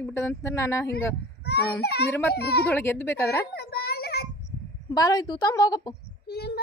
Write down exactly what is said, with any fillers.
ಬಿಟ್ಟದಂತ ನಾನು ಹಿಂಗೆ ನಿರ್ಮತ್ ಮೃಗದೊಳಗೆ ಎದ್ದು ಬೇಕಾದ್ರೆ ಬಾಲ್ ಹೋಯ್ತು ತಂಬ ಹೋಗಪ್ಪು